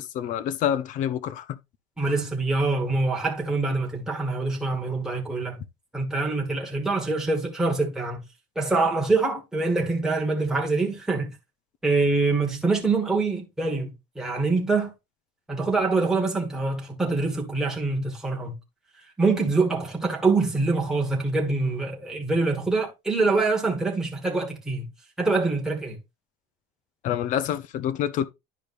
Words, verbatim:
لسه ما لسه امتحاني بكره. هما لسه بي اه هما هو حتى كمان بعد ما تمتحن هيقعدوا شويه عم يرد عليك ويقول لك انت يعني ما تقلقش، هيبدأوا على شهر شهر شهر ستة يعني. بس نصيحه بما انك انت يعني مقدم في حاجه زي دي إيه، ما تستناش منهم قوي فاليو. يعني انت هتاخدها على قد ما تاخدها، مثلا ت- تحطها تدريب في الكليه عشان تتخرج، ممكن تزقك وتحطك اول سلمه خالص، لكن بجد م- الفاليو اللي هتاخدها الا لو بقى مثلا تراك مش محتاج وقت كتير. انت مقدم من تراك ايه؟ انا من للاسف في دوت نت